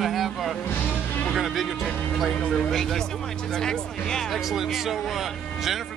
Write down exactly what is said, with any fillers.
I have uh, we're going to videotape you playing a little bit. Thank you so much. It's excellent. Yeah. Excellent. Yeah. So, uh, Jennifer.